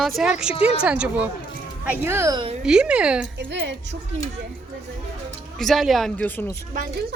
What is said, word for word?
Seher küçük değil mi sence bu? Hayır. İyi mi? Evet, çok ince. Güzel yani diyorsunuz. Bence